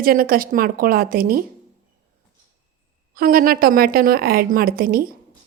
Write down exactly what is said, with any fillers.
ಜನಕ್ಕೆ ಅಷ್ಟು ಮಾಡ್ಕೊಳತ್ತೇನಿ. ಹಂಗೆ ನಾ ಟೊಮ್ಯಾಟೊನೂ ಆ್ಯಡ್ ಮಾಡ್ತೇನೆ.